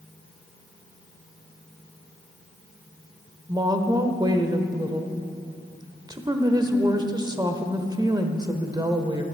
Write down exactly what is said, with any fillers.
Magua waited a little to permit his words to soften the feelings of the Delaware.